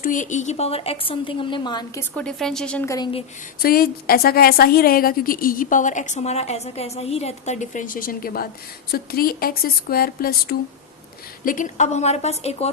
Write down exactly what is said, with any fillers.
To ये ई की power x something हमने मान के इसको डिफ्रेंशिएशन करेंगे। सो so, ये ऐसा का ऐसा ही रहेगा क्योंकि ई की पावर एक्स हमारा ऐसा का ऐसा ही रहता था डिफ्रेंशिएशन के बाद। So three x square plus two. लेकिन अब हमारे पास एक और